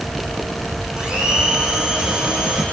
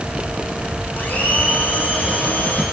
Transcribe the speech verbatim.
(no speech)